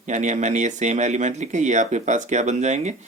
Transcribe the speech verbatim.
यानी मैंने ये सेम एलिमेंट लिखे, ये आपके पास क्या बन जाएंगे,